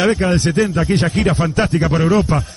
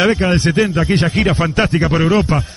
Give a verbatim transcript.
La década del setenta, aquella gira fantástica por Europa,